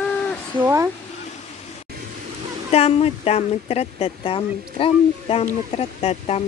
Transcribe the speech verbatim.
Все. Там, там, тра-та-там, трам, там, тра-та-там.